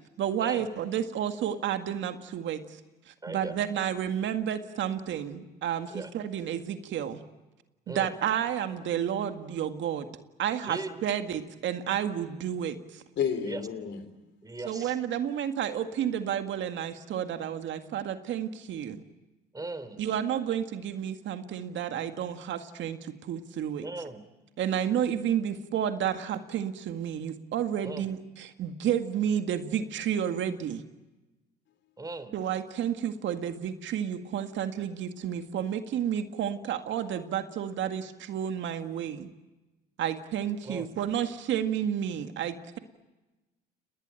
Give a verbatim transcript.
But why is this also adding up to it? Uh, but yeah. then I remembered something. Um, he yeah. said in Ezekiel mm. that I am the Lord your God. I have yeah. said it and I will do it. Yes. Yes. So when the moment I opened the Bible and I saw that, I was like, Father, thank you. Mm. You are not going to give me something that I don't have strength to put through it. Mm. And I know even before that happened to me, you've already mm. gave me the victory already. Mm. So I thank you for the victory you constantly give to me, for making me conquer all the battles that is thrown my way. I thank you mm. for not shaming me. I thank